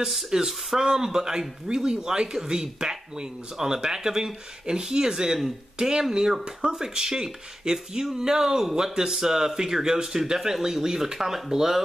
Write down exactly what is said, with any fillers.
this is from, but I really like the bat wings on the back of him, and he is in damn near perfect shape. If you know what this uh, figure goes to, definitely leave a comment below.